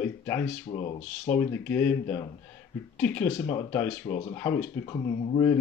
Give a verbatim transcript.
Dice rolls, slowing the game down. Ridiculous amount of dice rolls, and how it's becoming really